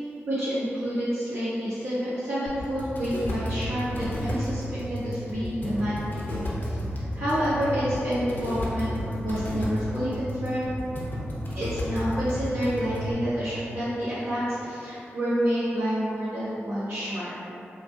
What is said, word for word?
which included slaying a seven, seven-foot wing-back shark that many suspected of being the man-eater. However, its involvement was never fully confirmed. It's now considered likely that, the sh- that the attacks were made by more than one shark.